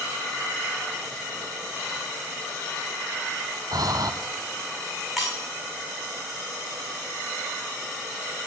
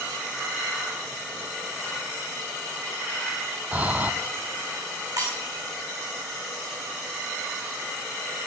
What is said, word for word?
(no speech)